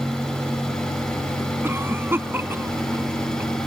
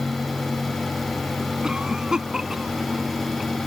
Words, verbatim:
(no speech)